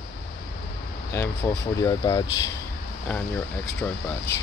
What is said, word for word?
M four forty I badge and your X-Drive badge.